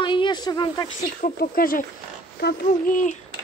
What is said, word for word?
No i jeszcze wam tak szybko pokażę papugi.